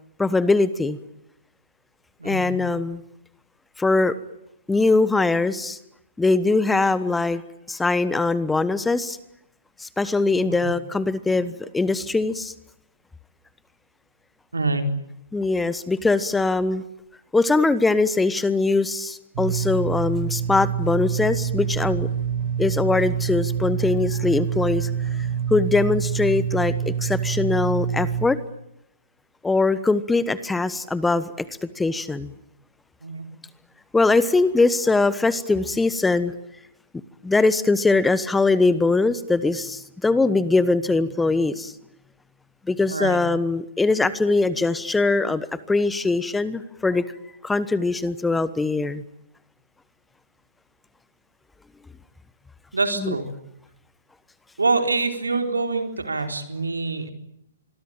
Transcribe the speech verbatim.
profitability. And um, for new hires, they do have like sign on bonuses, especially in the competitive industries. Right. Yes, because um, well, some organization use also um, spot bonuses, which are is awarded to spontaneously employees who demonstrate like exceptional effort or complete a task above expectation. Well, I think this uh, festive season that is considered as holiday bonus that is that will be given to employees because Right. um, it is actually a gesture of appreciation for the contribution throughout the year. That's true. Well, if you're going to ask me